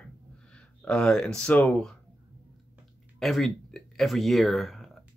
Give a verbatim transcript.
Uh, and so every every year